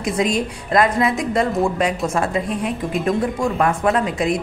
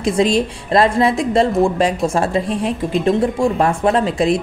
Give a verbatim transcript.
के जरिए राजनीतिक दल वोट बैंक को साध रहे हैं, क्योंकि डूंगरपुर बांसवाड़ा में करीब